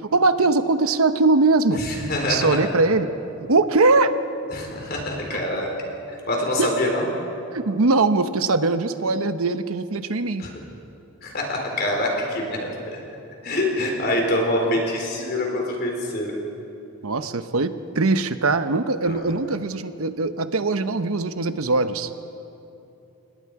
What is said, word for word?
Ô, Matheus, aconteceu aquilo mesmo. Só olhei pra ele. O quê? Caraca, mas tu não sabia, não? Não, eu fiquei sabendo de um spoiler dele que refletiu em mim. Caraca, que merda. Aí toma feiticeiro contra feiticeiro. Nossa, foi triste, tá? Eu nunca, eu, eu nunca vi os últimos. Eu, eu, até hoje não vi os últimos episódios.